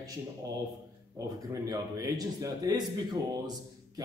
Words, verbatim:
action of, of Grignard reagents. That is because